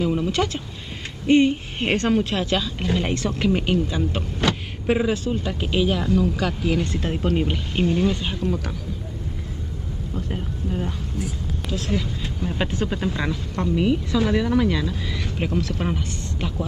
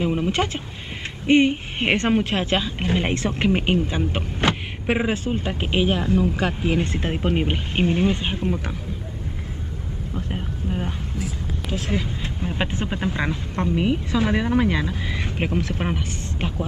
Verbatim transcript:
una muchacha y esa muchacha me la hizo que me encantó, pero resulta que ella nunca tiene cita disponible y miren mi ceja como tan, o sea, verdad, mira. Entonces me desperté súper temprano, para mí son las diez de la mañana, pero como si fueran las, las cuatro.